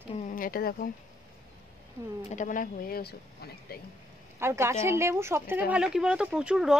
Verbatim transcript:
এটা দেখো, এটা মনে হয় হয়ে গেছে অনেকটাই। আর গাছের লেবু সব থেকে ভালো কি বলতো, প্রচুর রস